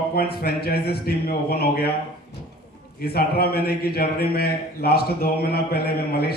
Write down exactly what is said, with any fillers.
Points franchises team में open हो गया। इस अठारह महीने की जर्नी में लास्ट दो महीना पहले मैं मलेशिया